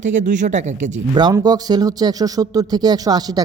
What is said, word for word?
থেকে দুইশো টাকা কেজি। ব্রাউন কক সেল হচ্ছে একশো সত্তর থেকে একশো আশি টাকা